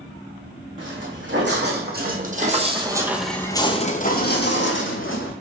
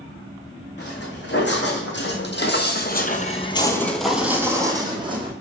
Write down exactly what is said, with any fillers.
(no speech)